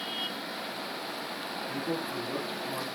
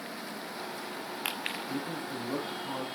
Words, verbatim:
People from what